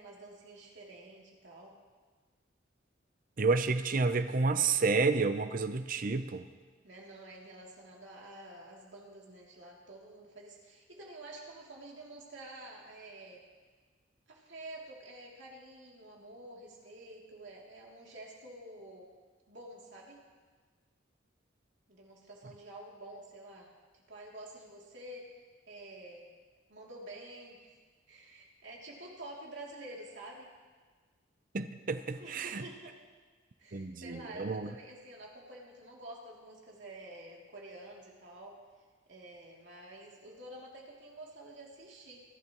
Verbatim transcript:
umas dancinhas diferentes e tal. Eu achei que tinha a ver com a série, alguma coisa do tipo. Né? Não é relacionado às bandas, né, de lá, todo mundo faz isso. E também eu acho que é uma forma de demonstrar é, afeto, é, carinho, amor, respeito, é, é um gesto bom, sabe? Demonstração de algo bom, sei lá. Tipo, ah, eu gosto de você, é, mandou bem. É tipo o top brasileiro, sabe? Sei Entendi. lá, Eu eu, eu não. também, assim, eu não acompanho muito, não gosto das músicas é, coreanas e tal. É, mas os dorama até que eu tenho gostado de assistir.